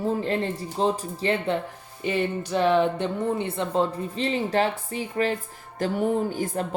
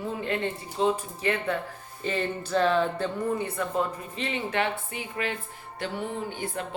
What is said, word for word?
moon energy go together, and uh, the moon is about revealing dark secrets. The moon is about